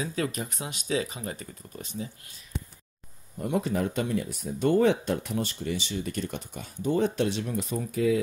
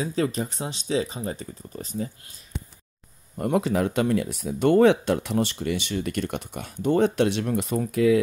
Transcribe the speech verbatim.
前提を逆算して考えていくということですね。うまくなるためにはですね、どうやったら楽しく練習できるかとか、どうやったら自分が尊敬